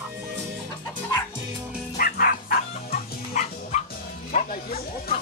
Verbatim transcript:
(no speech)